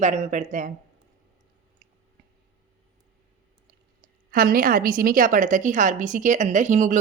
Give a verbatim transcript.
बारे में पढ़ते हैं। हमने आरबीसी में क्या पढ़ा था कि आरबीसी के अंदर हीमोग्लोबिन